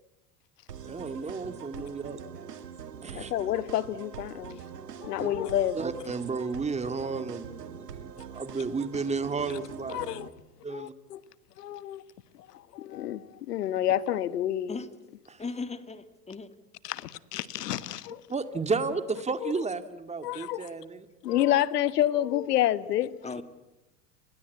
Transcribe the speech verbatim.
Oh man, I'm from New York. So where the fuck was you from? Not where you live. Man, bro, we in Harlem. I bet we been in Harlem for about. Mm, I don't know, y'all sound like weed. What, John? What the fuck you laughing about, bitch ass nigga? He laughing at your little goofy ass dick. Um,